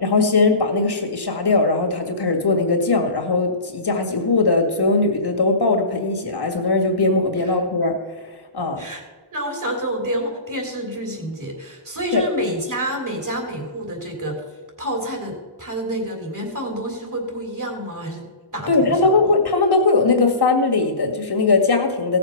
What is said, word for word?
然后先把那个水杀掉，然后他就开始做那个酱，然后几家几户的所有女的都抱着盆一起来，从那儿就边抹边唠嗑儿啊。让我想这种电电视剧情节，所以就是对每家每家每户的这个泡菜的它的那个里面放的东西会不一样吗？还是大对，同小异？他们都会，他们都会有那个 family 的，就是那个家庭的